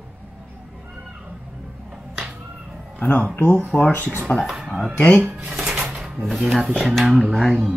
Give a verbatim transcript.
Ano, two, four, six pala. Okay. Lalagyan natin siya ng line.